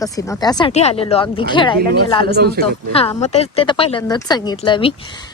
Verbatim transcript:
लागतं ना, त्यासाठी आलेलो, अगदी खेळायला नेला आलोच नव्हतो. हा, मग ते ते तर पहिल्यांदाच सांगितलं मी.